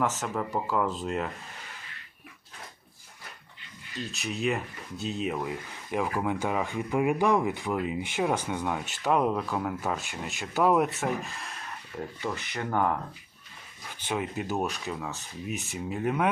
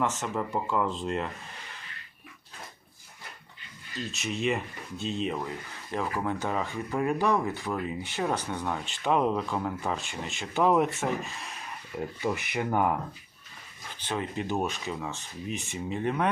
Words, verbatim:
на себе показує і чи є дієвою. Я в коментарях відповідав, відповім. Ще раз не знаю, читали ви коментар чи не читали цей. Товщина цієї підложки у нас вісім міліметрів.